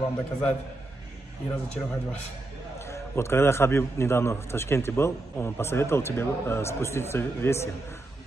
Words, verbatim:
вам доказать и разочаровать вас. Вот когда Хабиб недавно в Ташкенте был, он посоветовал тебе э, спуститься в весе.